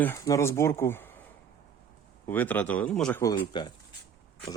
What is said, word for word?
На розборку витратили, ну, може, хвилин п'ять.